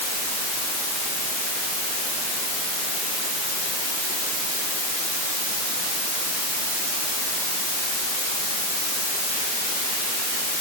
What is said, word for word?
(no speech)